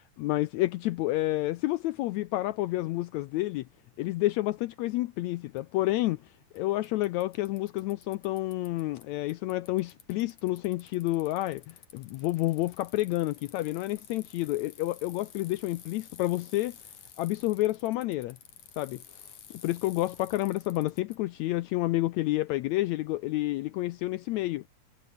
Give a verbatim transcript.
Mas é que, tipo, é, se você for ouvir, parar pra ouvir as músicas dele, eles deixam bastante coisa implícita. Porém, eu acho legal que as músicas não são tão. É, isso não é tão explícito no sentido. Ai, vou, vou, vou ficar pregando aqui, sabe? Não é nesse sentido. Eu, eu gosto que eles deixam implícito pra você absorver a sua maneira, sabe? Por isso que eu gosto pra caramba dessa banda. Sempre curti. Eu tinha um amigo que ele ia pra igreja, ele, go- ele, ele conheceu nesse meio.